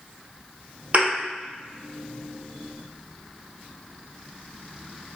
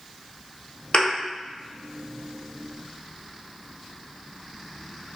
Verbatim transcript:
(no speech)